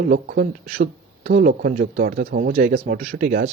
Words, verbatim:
লক্ষণ শুদ্ধ লক্ষণযুক্ত অর্থাৎ হোমোজাইগাস মটরশুঁটি গাছ